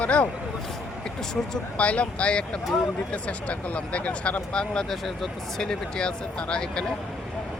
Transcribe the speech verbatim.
করেও একটু সুযোগ পাইলাম, তাই একটা ভিডিও দিতে চেষ্টা করলাম। দেখেন সারা বাংলাদেশের যত সেলিব্রিটি আছে তারা এখানে